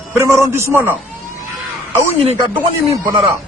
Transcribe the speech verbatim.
premier arrondissement na awu ɲininka dɔgɔnin min banara